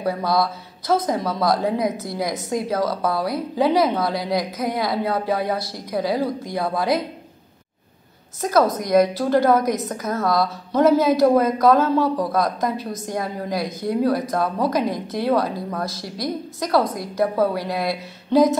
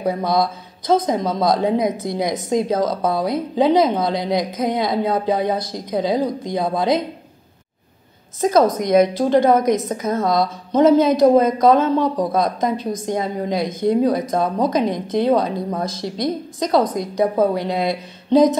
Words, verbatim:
ပွဲမှာsixtyမမလက်နက်ကြီးနဲ့စေပြောက်အပါဝင်လက်နက်ငါးလက်နဲ့ခဲယမ်းအများပြားရရှိခဲ့တယ်လို့သိရပါတယ်။စစ်ကောင်စီရဲ့ကျိုးတတားဂိတ်စခန်းဟာမော်လမြိုင်တဝဲကားလမ်းမပေါ်ကတန်ဖြူစရမျိုးနဲ့ရေးမျိုးအကြားမော့ကနေကျေးရွာအနီးမှာရှိပြီးစစ်ကောင်စီတပ်ဖွဲ့ဝင်နဲ့နေ